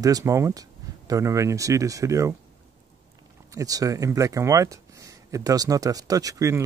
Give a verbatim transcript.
This moment, don't know when you see this video, it's uh, in black and white. It does not have touchscreen